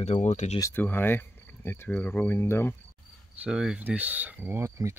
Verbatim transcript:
If the voltage is too high, it will ruin them. So if this watt meter